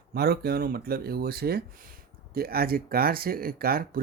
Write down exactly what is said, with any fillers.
મારો કહેવાનો મતલબ એવો છે કે આ જે કાર છે એ કાર